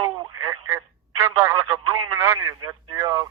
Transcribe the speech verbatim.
it, it turned back like a blooming onion. It, the, uh,